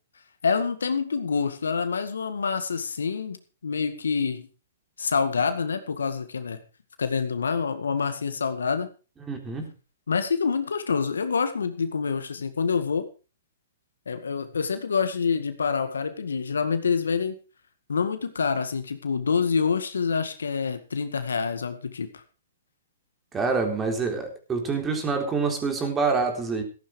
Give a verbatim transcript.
Ela não tem muito gosto, ela é mais uma massa assim, meio que salgada, né? Por causa que ela é- fica dentro do mar, uma, uma massinha salgada. Uhum. Mas fica muito gostoso. Eu gosto muito de comer ostra assim. Quando eu vou, eu, eu, eu sempre gosto de, de parar o cara e pedir. Geralmente eles vendem não muito caro, assim, tipo doze ostras, acho que é trinta reais, algo do tipo. Cara, mas é, eu tô impressionado como as coisas são baratas aí.